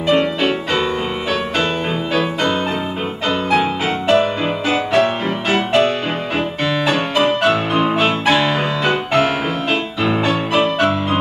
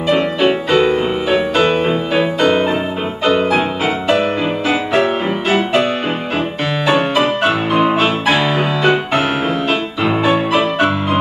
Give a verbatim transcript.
(no speech)